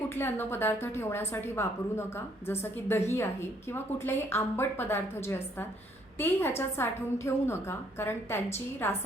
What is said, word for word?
कुठले अन्नपदार्थ ठेवण्यासाठी वापरू नका, जसं की दही आहे किंवा कुठलेही आंबट पदार्थ जे असतात ते ह्याच्यात साठवून ठेवू नका, कारण त्यांची रासायनिक